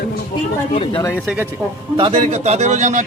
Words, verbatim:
যারা এসে গেছে তাদের তাদেরও যেন